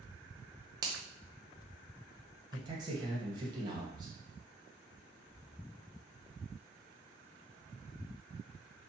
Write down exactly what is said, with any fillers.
A taxi cab in fifty yards.